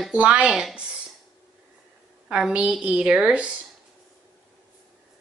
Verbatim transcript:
Lions are meat eaters.